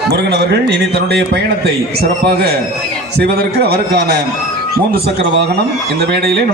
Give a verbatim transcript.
முருகன் அவர்கள் இனி தன்னுடைய பயணத்தை சிறப்பாக செய்வதற்கு அவருக்கான மூன்று சக்கர வாகனம் இந்த மேடையிலே